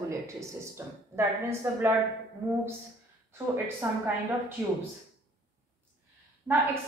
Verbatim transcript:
circulatory system. That means the blood moves through its some kind of tubes. Now